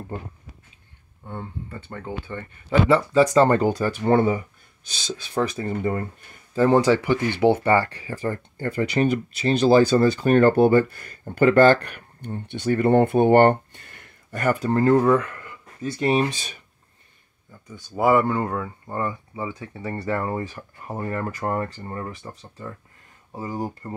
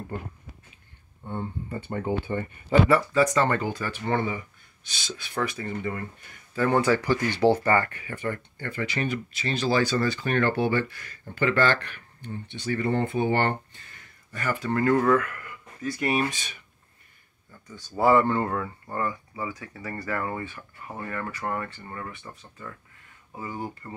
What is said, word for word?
but um, that's my goal today. That, not, that's not my goal today. That's one of the first things I'm doing. Then once I put these both back, after I after I change change the lights on this, clean it up a little bit, and put it back, and just leave it alone for a little while, I have to maneuver these games. There's a lot of maneuvering, a lot of a lot of taking things down. All these Halloween animatronics and whatever stuff's up there, other little